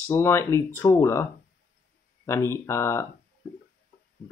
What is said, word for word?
slightly taller than the uh,